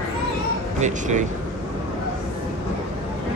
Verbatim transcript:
Literally.